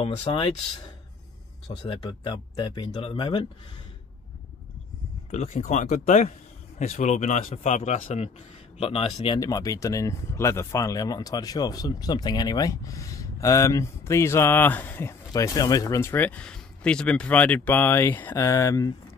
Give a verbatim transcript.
on the sides, so obviously they're, they're being done at the moment, but looking quite good though. This will all be nice and fiberglass and look nice in the end. It might be done in leather finally, I'm not entirely sure, some, something anyway. Um, these are, basically I'm going to run through it. These have been provided by um,